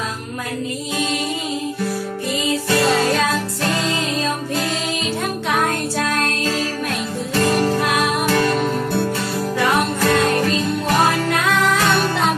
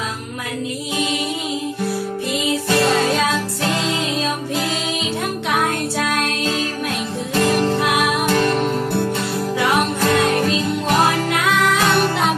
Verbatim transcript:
มันนี้พี่เสื้ออยากสียอมพี่ทั้งกายใจไม่คืนคำร้องไห้วิงวอนน้ำตา